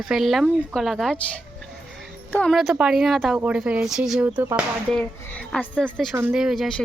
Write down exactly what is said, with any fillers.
ফেললাম কলা গাছ। তো আমরা তো পারি না, তাও করে ফেলেছি, যেহেতু পাপাদের আস্তে আস্তে সন্ধে হয়ে যায়।